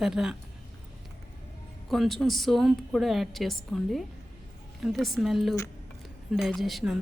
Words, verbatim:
కర్ర, కొంచెం సోంపు కూడా యాడ్ చేసుకోండి, అంటే స్మెల్ డైజెషన్